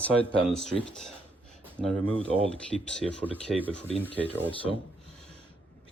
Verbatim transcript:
Side panel stripped, and I removed all the clips here for the cable for the indicator also,